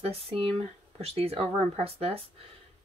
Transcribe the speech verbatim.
the seam, push these over and press this,